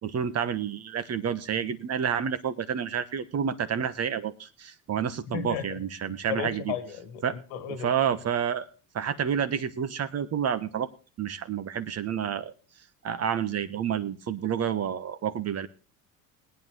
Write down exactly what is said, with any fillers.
قلت له انت عامل الاكل بجوده سيئه جدا. قال لي هعمل لك وجبه ثانيه مش عارف ايه. قلت له ما انت هتعملها سيئه برضه. هو نفس الطباخ يعني، مش مش هيعمل حاجه فرقتش جديده. حاجه ف ف ف فحتى بيقول لي اديك الفلوس مش عارف ايه. قلت له انا طلبت، مش ما بحبش ان انا اعمل زي اللي هم الفود بلوجر و- واكل ببلاش.